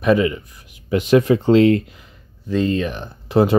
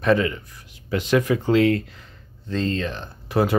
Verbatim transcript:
competitive, specifically the uh, Twin Turbo